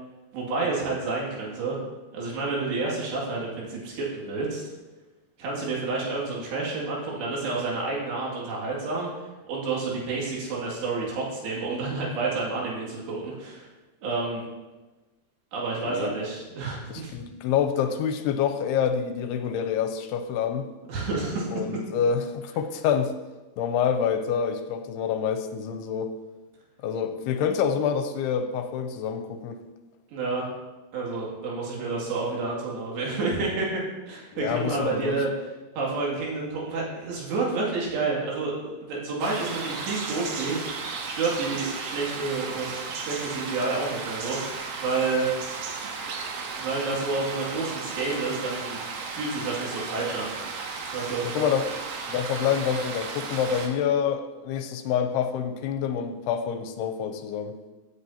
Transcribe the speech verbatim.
wobei es halt sein könnte, also ich meine, wenn du die erste Staffel halt im Prinzip skippen willst, kannst du dir vielleicht irgend so einen Trash-Film angucken, dann ist er auf seine eigene Art unterhaltsam und du hast so die Basics von der Story trotzdem, um dann halt weiter im Anime zu gucken. Ähm, aber ich weiß ja nicht. Ich glaube, da tue ich mir doch eher die, die reguläre erste Staffel an und äh, gucke dann normal weiter. Ich glaube, das macht am meisten Sinn so. Also, wir können es ja auch so machen, dass wir ein paar Folgen zusammen gucken. Ja, also, da muss ich mir das so auch wieder antun. Aber wir wir ja, können mal bei dir ein paar Folgen Kingdom gucken, weil es wird wirklich geil. Also, wenn, sobald es mit dem Krieg losgeht, stört die schlechte, schlechte C G I auch nicht mehr so. Weil, weil das so auf einer großen Scale ist, dann fühlt sich das nicht so falsch an. Also, guck mal, dann, dann verbleiben wir wieder. Gucken wir bei mir nächstes Mal ein paar Folgen Kingdom und ein paar Folgen Snowfall zusammen.